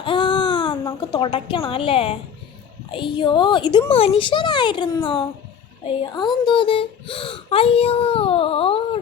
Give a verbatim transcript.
ആ നമുക്ക് തുടയ്ക്കണം അല്ലേ? അയ്യോ ഇത് മനുഷ്യനായിരുന്നോ? അയ്യോ അതെന്തോ അത്? അയ്യോ